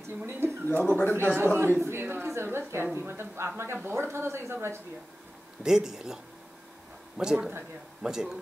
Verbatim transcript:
चिमड़ी यहाँ पर बैठे दस बार की जरूरत क्या थी? मतलब आपका क्या बोर्ड था तो सही सब रच दिया? दे दिया लो, मजे कर, मजे कर।